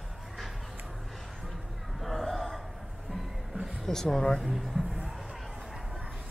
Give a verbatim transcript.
That's all right.